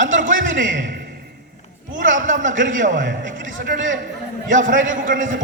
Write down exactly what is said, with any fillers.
अंदर कोई भी नहीं है, पूरा अपना अपना घर गया हुआ है। एक्चुअली सैटरडे या फ्राइडे को करने से